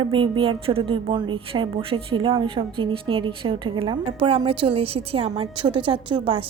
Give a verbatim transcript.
Baby আর ছোট দুই বোন রিক্সায় বসেছিল, আমি সব জিনিস নিয়ে রিক্সায় উঠে গেলাম। তারপর আমরা চলে এসেছি আমার ছোট চাচুর বাসায়।